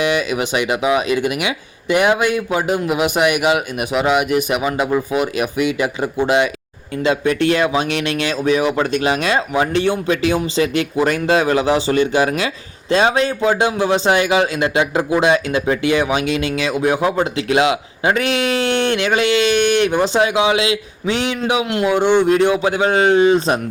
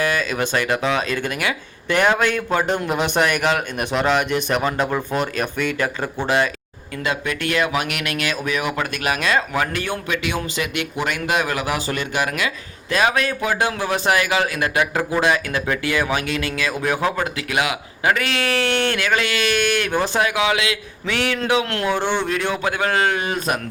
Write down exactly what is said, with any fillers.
விவசாயிட்ட தான் இருக்குதுங்க. தேவைப்படும் விவசாயிகள் இந்த Swaraj seven double four FE tractor கூட இந்த பெட்டியை வாங்கி நீங்கள் உபயோகப்படுத்திக்கலாங்க. வண்டியும் பெட்டியும் சேர்த்து குறைந்த விலை தான் சொல்லியிருக்காருங்க. தேவைப்படும் விவசாயிகள் இந்த டிராக்டர் கூட இந்த பெட்டியை வாங்கி நீங்கள் உபயோகப்படுத்திக்கலாம். நன்றி நேர்களே, விவசாயிகளே. மீண்டும் ஒரு வீடியோ பதிவில் சந்தி